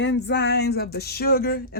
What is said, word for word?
enzymes of the sugar and